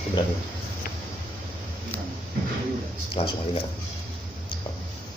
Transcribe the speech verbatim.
Sobrang splash mo rin